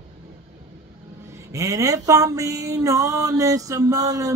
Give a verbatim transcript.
And if I'm being honest, I'm